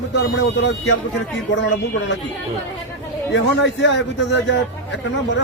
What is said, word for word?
মানে ওরা খেয়াল করছে না কি ঘটনাটা, মূল ঘটনা কি। এখন আইসে একটা নম্বরে